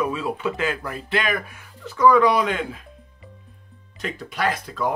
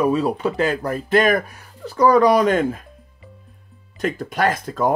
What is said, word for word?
So we're gonna put that right there. Let's go on and take the plastic off.